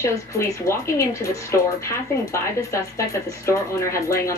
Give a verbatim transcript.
shows police walking into the store, passing by the suspect that the store owner had laying on